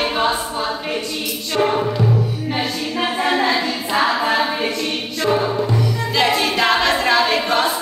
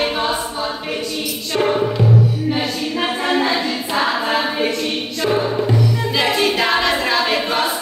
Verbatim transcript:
Gospod Ciccio, naši na cena, cicata, Ciccio, da ci dava zdrave Gospod.